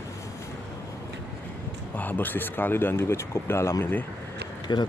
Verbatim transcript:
Wah, bersih sekali dan juga cukup dalam ini. Kira